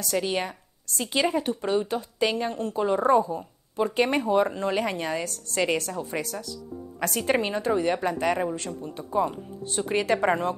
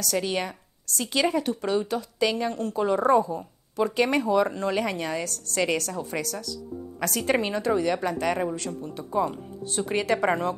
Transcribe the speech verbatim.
sería, si quieres que tus productos tengan un color rojo, ¿por qué mejor no les añades cerezas o fresas? Así termina otro video de planta de revolution punto com. Suscríbete para nuevo